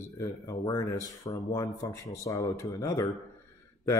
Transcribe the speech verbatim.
awareness from one functional silo to another, that